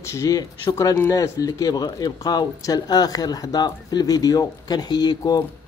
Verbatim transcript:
تشجيع. شكرا للناس اللي كيبغوا يبقاو حتى لاخر لحظه في الفيديو، كنحييكم.